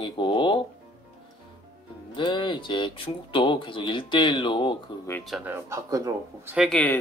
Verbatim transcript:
이고 근데 이제 중국도 계속 일 대 일로 그거 있잖아요. 밖으로 세계